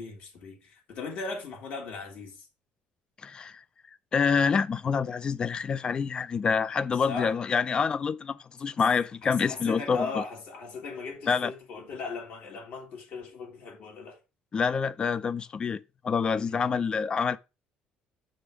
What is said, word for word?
مش طبيعي. طب انت ايه رايك في محمود عبد العزيز؟ آه لا، محمود عبد العزيز ده لا خلاف عليه، يعني ده حد برضه، يعني, صح. يعني آه انا غلطت ان انا ما حطيتوش معايا في الكام حس... اسم اللي حسيتك قلتهم اه دول. حس... حسيتك ما جبتش لا لا سيرته، فقلت لا لما لما انكش كده اشوفك بتحبه ولا لا. لا لا لا، ده ده مش طبيعي. محمود عبد العزيز عمل عمل